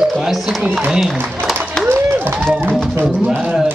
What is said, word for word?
Bicycle band. Talk about going for a ride.